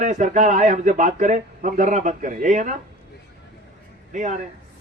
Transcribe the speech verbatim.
सरकार आए हमसे बात करे, हम धरना बंद करें, यही है ना? नहीं आ रहे।